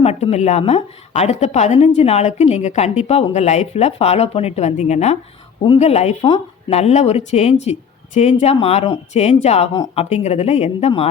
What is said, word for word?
மட்டும் இல்லாமல் அடுத்த பதினஞ்சு நாளுக்கு நீங்கள் கண்டிப்பாக உங்கள் லைஃப்பில் ஃபாலோ பண்ணிட்டு வந்தீங்கன்னா உங்கள் லைஃப்பும் நல்ல ஒரு சேஞ்சு சேஞ்சாக மாறும், சேஞ்ச் ஆகும் அப்படிங்கிறதுல எந்த மா